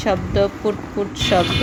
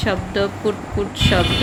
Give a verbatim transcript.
শব্দ, পুটপুট শব্দ।